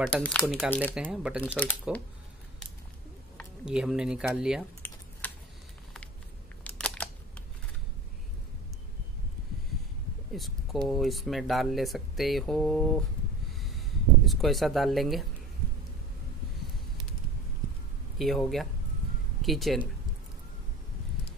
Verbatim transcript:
Buttons को निकाल लेते हैं, बटन शॉट्स को। ये हमने निकाल लिया। इसको इसमें डाल ले सकते हो, इसको ऐसा डाल लेंगे। ये हो गया की चेन।